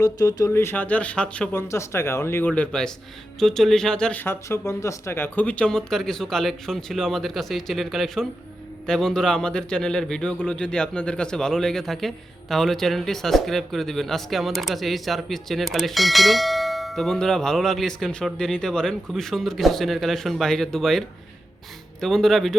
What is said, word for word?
চৌচল্লিশ হাজার সাতশো পঞ্চাশ টাকা অনলি গোল্ডের প্রাইস চৌচল্লিশ হাজার সাতশো পঞ্চাশ টাকা। খুবই চমৎকার কিছু কালেকশন ছিল আমাদের কাছে এই চেলের কালেকশন। তাই বন্ধুরা আমাদের চ্যানেলের ভিডিওগুলো যদি আপনাদের কাছে ভালো লেগে থাকে তাহলে চ্যানেলটি সাবস্ক্রাইব করে দিবেন। আজকে আমাদের কাছে এই চার পিস চেনের কালেকশন ছিল। তো বন্ধুরা ভালো লাগলে স্ক্রিনশট দিয়ে নিতে পারেন। খুবই সুন্দর কিছু চেনের কালেকশন বাইরের দুবাইয়ের। তো বন্ধুরা ভিডিও